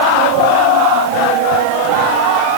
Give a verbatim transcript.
(no speech)